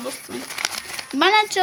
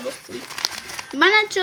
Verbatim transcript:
olsun. Bana çok